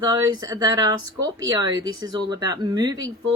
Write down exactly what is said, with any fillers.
those that are Scorpio, this is all about moving forward.